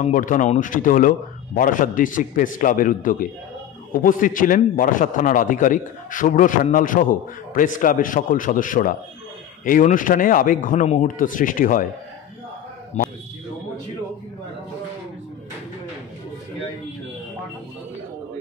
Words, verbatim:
সংবর্ধনা অনুষ্ঠিত হল বারাসাত ডিস্ট্রিক্ট প্রেস ক্লাবের উদ্যোগে। উপস্থিত ছিলেন বারাসাত থানার আধিকারিক শুভ্র সান্যাল সহ প্রেস ক্লাবের সকল সদস্যরা। এই অনুষ্ঠানে আবেগঘন মুহূর্ত সৃষ্টি হয়।